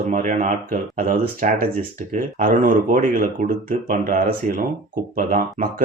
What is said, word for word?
மாதிரியான ஆட்கள், அதாவது ஸ்ட்ராட்டஜிஸ்டுக்கு அறுநூறு கோடிகளை கொடுத்து பண்ற அரசியலும் குப்பை தான். மக்கள்